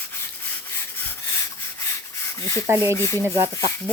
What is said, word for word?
Si Tali ay dito yung nagtatakbo.